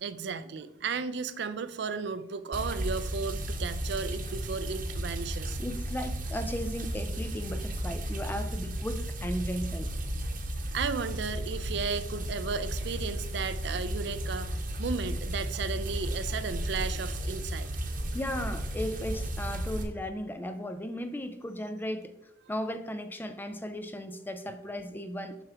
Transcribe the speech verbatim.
Exactly. And you scramble for a notebook or your phone to capture it before it vanishes. It's like uh, chasing a fleeting butterfly. You have to be quick and gentle. I wonder if A I could ever experience that uh, eureka moment, that suddenly a sudden flash of insight. Yeah, if it's uh, truly learning and evolving, maybe it could generate novel connection and solutions that surprise even